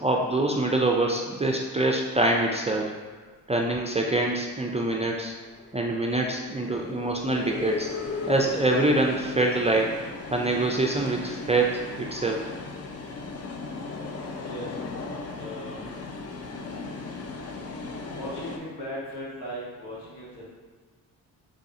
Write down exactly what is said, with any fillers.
Of those middle overs, they stretch time itself, turning seconds into minutes and minutes into emotional decades, as every run felt like a negotiation with fate itself.